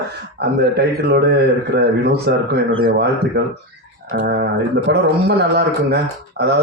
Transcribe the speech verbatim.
அந்த டைட்டிலோடு இருக்கிற வினோத் சாருக்கும் என்னுடைய வாழ்த்துக்கள். இந்த படம் ரொம்ப நல்லா இருக்குங்க. அதாவது